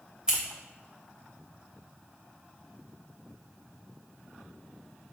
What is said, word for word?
(no speech)